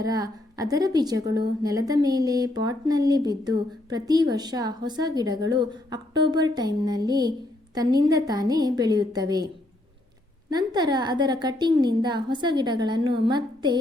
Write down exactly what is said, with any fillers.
ಅದರ ಬೀಜಗಳು ನೆಲದ ಮೇಲೆ ಪಾಟ್ನಲ್ಲಿ ಬಿದ್ದು ಪ್ರತಿ ವರ್ಷ ಹೊಸ ಗಿಡಗಳು ಅಕ್ಟೋಬರ್ ಟೈಮ್ನಲ್ಲಿ ತನ್ನಿಂದ ತಾನೇ ಬೆಳೆಯುತ್ತವೆ. ನಂತರ ಅದರ ಕಟ್ಟಿಂಗ್ನಿಂದ ಹೊಸ ಗಿಡಗಳನ್ನು ಮತ್ತೆ